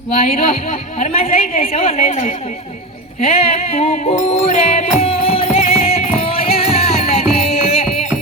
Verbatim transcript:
વાયરો હરમાઈ જઈ ગઈ છે હો લઈ લઉં હે કુકુરે